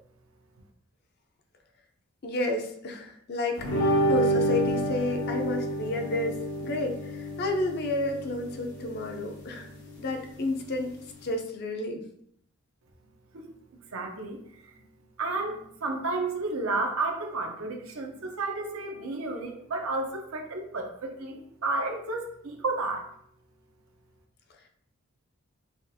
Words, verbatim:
Yes, like oh, society say I must wear this. Great, I will wear a clone suit tomorrow. That instant stress relief. Exactly. And sometimes we laugh at the contradiction. Society say be unique but also fit in perfectly. Parents just echo that.